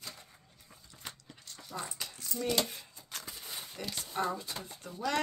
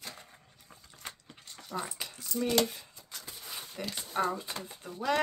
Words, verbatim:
Right, let's move this out of the way.